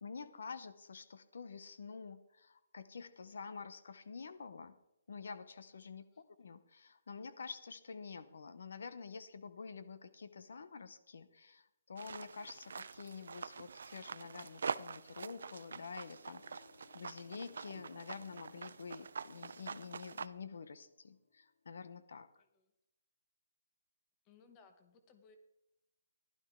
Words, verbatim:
Мне кажется, что в ту весну каких-то заморозков не было. Ну, я вот щас уже не помню, но мне кажется, что не было. Но, наверно, если бы были бы какие-то заморозки, то, мне кажется, какие-нибудь вот те же, наверно, какие-нибудь рукколы, да, или там базилики, наверно, могли бы и и и не и не вырасти. Наверно, так. Мгм. Ну да, как будто бы